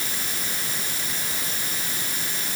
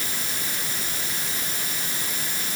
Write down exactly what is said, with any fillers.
(no speech)